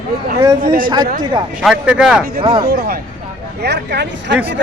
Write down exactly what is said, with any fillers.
KG ষাট টাকা ষাট টাকা।